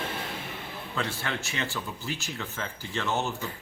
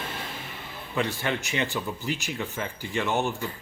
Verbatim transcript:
but it's had a chance of a bleaching effect to get all of the